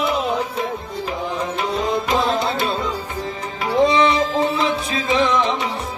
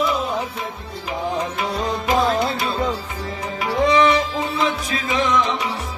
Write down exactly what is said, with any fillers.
(no speech)